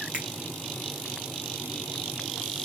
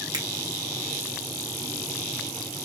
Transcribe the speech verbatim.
(no speech)